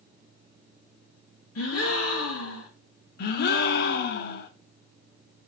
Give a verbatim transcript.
(no speech)